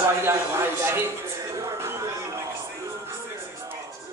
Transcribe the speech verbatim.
Why y'all why y'all hit?